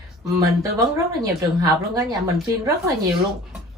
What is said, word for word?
Mình tư vấn rất là nhiều trường hợp luôn cả nhà, mình phiên rất là nhiều luôn.